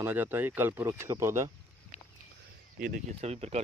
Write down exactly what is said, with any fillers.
माना जाता है। कल्पवृक्ष का पौधा, ये देखिए सभी प्रकार